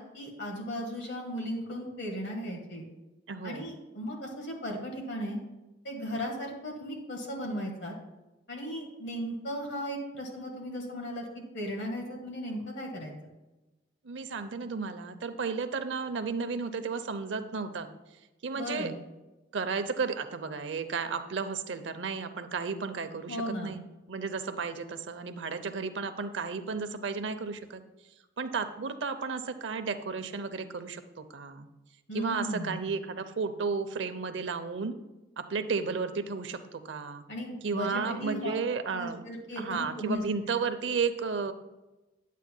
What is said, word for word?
की आजूबाजूच्या मुलींकडून प्रेरणा घ्यायचे हो. आणि मग असं जे वर्ग ठिकाण आहे, ते घरासारखं तुम्ही कसं बनवायचात? आणि नेमकं हा एक प्रसंग तुम्ही जसं म्हणालात, की प्रेरणा घ्यायचात म्हणजे नेमकं काय करायचं? मी सांगते ना तुम्हाला, तर पहिले तर ना नवीन-नवीन होते तेव्हा समजत नव्हतं, की म्हणजे बरं. करायचं कधी आता बघा हे काय आपलं हॉस्टेल तर नाही, आपण काही पण काय करू हो शकत ना. नाही. म्हणजे जसं पाहिजे तसं आणि भाड्याच्या घरी पण आपण काही पण जसं पाहिजे नाही करू शकत. पण तात्पुरतं आपण असं काय डेकोरेशन वगैरे करू शकतो का? किंवा असं हं. काही एखादा फोटो फ्रेममध्ये लावून आपल्या टेबलवरती ठेवू शकतो का? आणि किंवा बजेटही म्हणजे अ, वाढवण्याचं असलं, की एकदम हां, किंवा कमी असतं. भिंतवरती एक